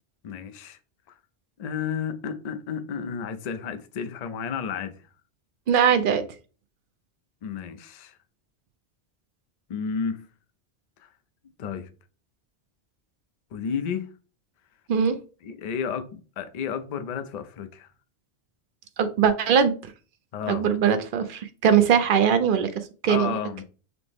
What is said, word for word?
ماشي. آه آه آه آه آه. عايز تسألي في حاجة تسألي في حاجة معينة ولا عادي؟ لا، عادي عادي. ماشي. مم. طيب، قوليلي. مم. ايه أك... ايه اكبر بلد في افريقيا؟ أكبر بلد. اه. أكبر بلد في أفريقيا كمساحة يعني ولا كسكان ولا اه. ك...